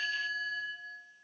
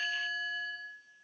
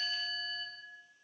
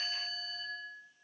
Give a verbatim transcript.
(no speech)